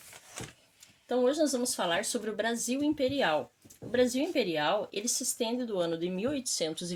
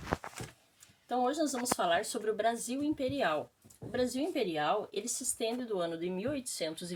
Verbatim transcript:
Então, hoje nós vamos falar sobre o Brasil Imperial. O Brasil Imperial, ele se estende do ano de mil oitocentos e